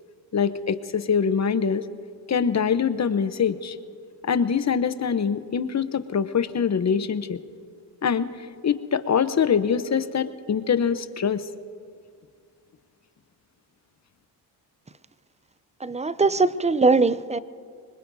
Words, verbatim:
like excessive reminders, can dilute the message, and this understanding improves the professional relationship, and it also reduces that internal stress. Another subtle learning is